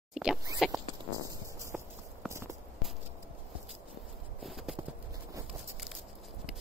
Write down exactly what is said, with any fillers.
Ja, perfekt.